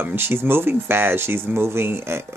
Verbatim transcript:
Um, she's moving fast. She's moving